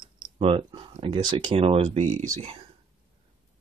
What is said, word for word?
but I guess it can't always be easy.